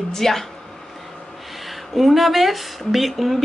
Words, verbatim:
Ya. Una vez vi un